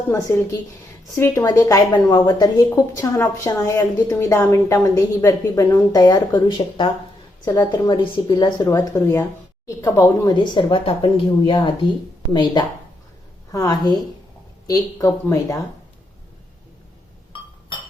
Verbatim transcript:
नसेल की स्वीटमध्ये काय बनवावं, तर हे खूप छान ऑप्शन आहे. अगदी तुम्ही दहा मिनिटांमध्ये ही बर्फी बनवून तयार करू शकता. चला तर मग रेसिपीला सुरुवात करूया. एका बाउलमध्ये सर्वात आपण घेऊया आधी मैदा. हा आहे एक कप मैदा.